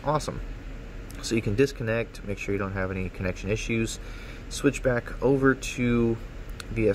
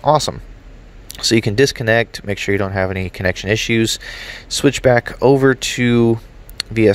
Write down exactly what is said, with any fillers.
Awesome. So you can disconnect, make sure you don't have any connection issues, switch back over to V S